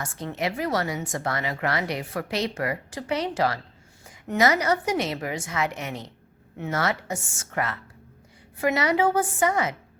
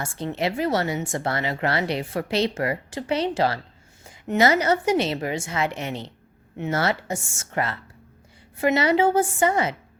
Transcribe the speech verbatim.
asking everyone in Sabana Grande for paper to paint on. None of the neighbors had any, not a scrap. Fernando was sad.